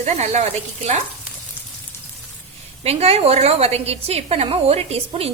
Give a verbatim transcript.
இதை நல்லா வதக்கிக்கலாம். வெங்காயம் ஓரளவு வதங்கிடுச்சு. இப்போ நம்ம ஒரு டீஸ்பூன்